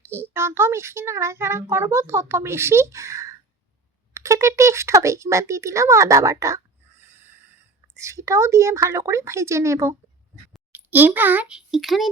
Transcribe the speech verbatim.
কি যত বেশি নাড়াচাড়া করবো তত বেশি খেতে টেস্ট হবে। এবার দিয়ে দিলাম আদা বাটা, সেটাও দিয়ে ভালো করে ভেজে নেব। এবার এখানে